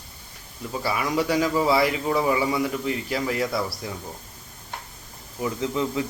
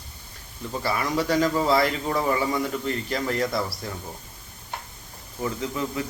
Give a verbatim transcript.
ഇതിപ്പോൾ കാണുമ്പോൾ തന്നെ ഇപ്പോൾ വായിൽ കൂടെ വെള്ളം വന്നിട്ട് ഇപ്പോൾ ഇരിക്കാൻ വയ്യാത്ത അവസ്ഥയാണ്. ഇപ്പോൾ കൊടുത്തിപ്പോൾ ഇപ്പോൾ